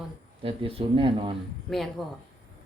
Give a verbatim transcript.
แต่ติดศูนย์แน่นอนแม่นพ่อ